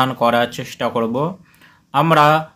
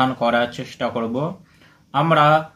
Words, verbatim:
করার চেষ্টা করব। আমরা